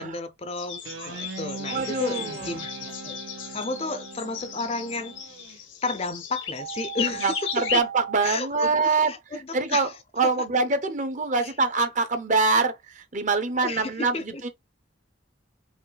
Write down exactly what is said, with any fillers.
bandel prom itu. Nah, waduh. Itu tuh gimana? Kamu tuh termasuk orang yang terdampak nggak sih? Terdampak banget. Untuk Jadi kalau kalau mau belanja tuh nunggu nggak sih tang angka kembar lima lima, enam enam, tujuh tujuh